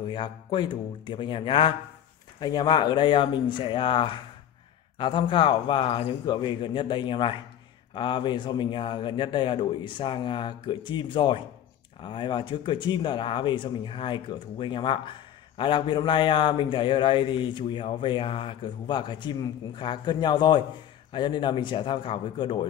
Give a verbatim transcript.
Rồi à, quay thủ tiếp anh em nhá. Anh em ạ, à, ở đây à, mình sẽ à, à, tham khảo và những cửa về gần nhất đây anh em này. À, về sau mình à, gần nhất đây là đổi sang à, cửa chim rồi. À, và trước cửa chim là đá về sau mình hai cửa thú anh em ạ. À, đặc biệt hôm nay à, mình thấy ở đây thì chủ yếu về à, cửa thú và cả chim cũng khá cân nhau thôi. À, cho nên là mình sẽ tham khảo với cửa đổi